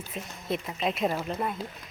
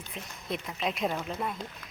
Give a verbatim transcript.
हे तर काय ठरवलं नाही.